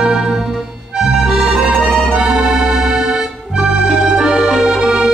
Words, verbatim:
(no speech)